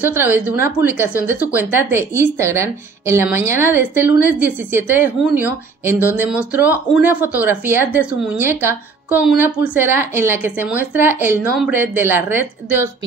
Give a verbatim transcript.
A través de una publicación de su cuenta de Instagram en la mañana de este lunes diecisiete de junio, en donde mostró una fotografía de su muñeca con una pulsera en la que se muestra el nombre de la red de hospitales.